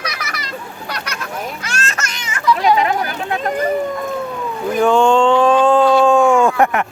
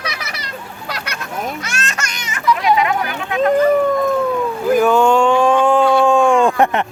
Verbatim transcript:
Yo.